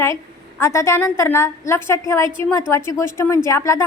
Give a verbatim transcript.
आता त्यानंतर ना लक्षात ठेवायची महत्त्वाची गोष्ट म्हणजे आपला